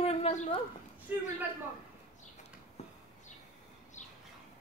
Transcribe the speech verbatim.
Sur le placement. Sur le placement.